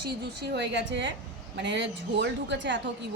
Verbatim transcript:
juicy juicy হয়ে গেছে, মানে ঝোল ঢুকেছে এত কি